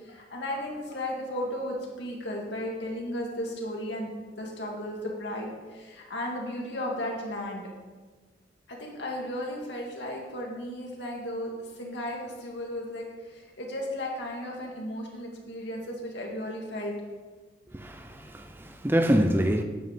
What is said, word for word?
And I think it's like the photo would speak us by telling us the story and the struggles, the pride, and the beauty of that land. I think I really felt like for me it's like the Singhai festival was like it's just like kind of an emotional experiences which I really felt. Definitely.